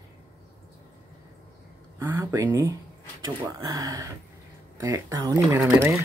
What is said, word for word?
Apa ini? Coba. Kayak tahu nih merah-merahnya.